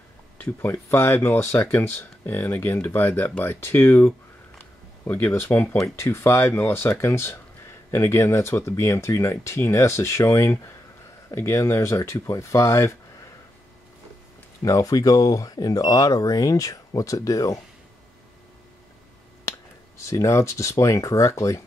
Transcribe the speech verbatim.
two point five milliseconds, and again divide that by two will give us one point two five milliseconds, and again that's what the B M three nineteen S is showing. Again, there's our two point five. Now if we go into auto range, what's it do? See, now it's displaying correctly.